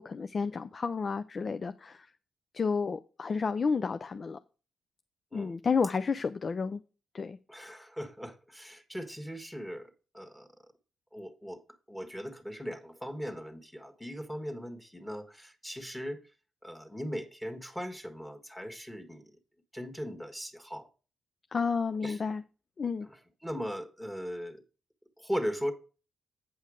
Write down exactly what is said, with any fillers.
可能现在长胖啊之类的，就很少用到它们了。嗯，嗯。但是我还是舍不得扔，对。这其实是，呃，我我我觉得可能是两个方面的问题啊。第一个方面的问题呢，其实，呃，你每天穿什么才是你真正的喜好。哦，明白，嗯。那么，呃，或者说